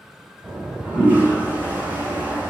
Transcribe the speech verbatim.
(no speech)